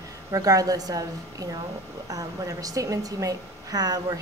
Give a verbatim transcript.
regardless of, you know, um, whatever statements he might have or